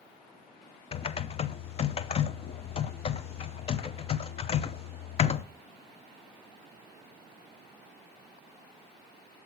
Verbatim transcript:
(no speech)